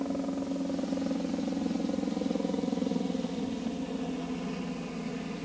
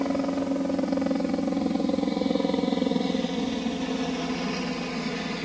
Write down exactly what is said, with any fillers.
(no speech)